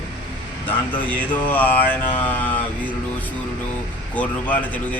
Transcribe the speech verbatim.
దాంట్లో ఏదో ఆయన వీరుడు శూరుడు కోటి రూపాయలు తెలుగుదేశం